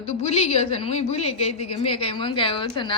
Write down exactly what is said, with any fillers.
તું ભૂલી ગયો છે ને હું ભૂલી ગઈ હતી કે મેં કઈ મંગાવ્યો છે ને